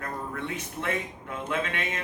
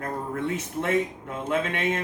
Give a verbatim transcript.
that were released late, eleven a m